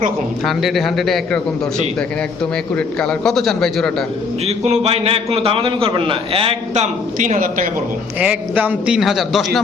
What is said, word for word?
রকম হান্ড্রেডে হান্ড্রেডে একরকম দর্শক দেখেন একদম একুরেট কালার। কত চান ভাই জোড়াটা? যদি কোনো ভাই না কোনো দামাদামি করবেন না, একদম তিন হাজার টাকা পড়বো। একদম তিন হাজার। দশ